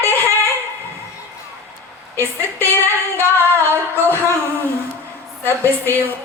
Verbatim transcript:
इस तिरंगा को हम सबसे